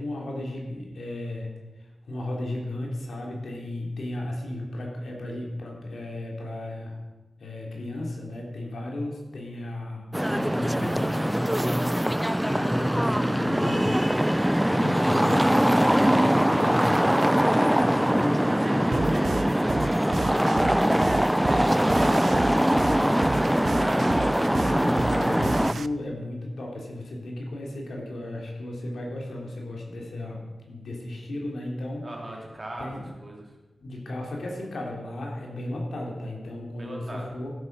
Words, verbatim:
uma roda, gi- é, uma roda gigante, sabe? Tem, tem assim, para é, pra, pra, é, pra, é, criança, né? Tem vários, tem a. É muito top, assim, você tem que conhecer, cara, que eu acho que você vai gostar, você gosta desse, ah, desse estilo, né? Então, Aham, de carro, essas tem coisas. de carro, só que assim, cara, lá é bem lotado, tá? Então, Bem quando você lotado. for